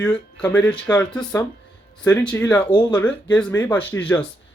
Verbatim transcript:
kamerayı çıkartırsam Serinçe ile Oğulları gezmeye başlayacağız.